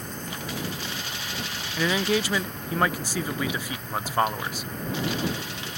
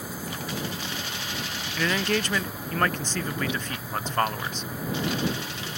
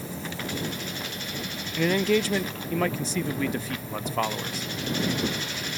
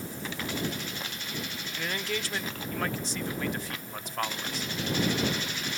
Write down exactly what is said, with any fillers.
In an engagement, he might conceivably defeat Mudd's followers.